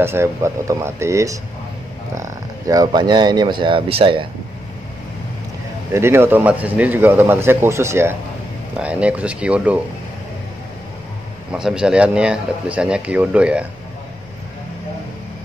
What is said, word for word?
Saya buat otomatis. Nah, jawabannya ini masih bisa ya. Jadi ini otomatis sendiri juga otomatisnya khusus ya. Nah, ini khusus Kyodo. Masa bisa lihat nih ya, ada tulisannya Kyodo ya.